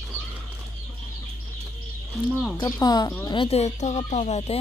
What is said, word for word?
엄마. 가파, 애들 더 갚아가야 돼?